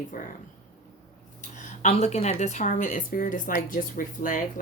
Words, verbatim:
I'm looking at this Hermit in spirit. It's like just reflect.